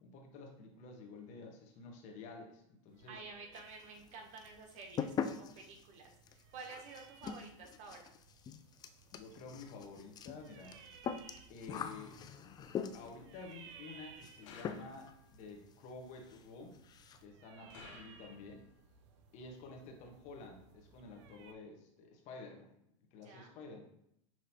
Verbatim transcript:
un poquito las películas igual de asesinos seriales. Entonces, ay, a mí también me encantan esas series como películas. ¿Cuál ha sido tu favorita hasta ahora? Yo creo mi favorita, mira, eh, ahorita vi una que se llama The Crowded Room, que está en Apple T V también, y es con este Tom Holland, es con el actor de este, Spider-Man, que le hace Spider-Man.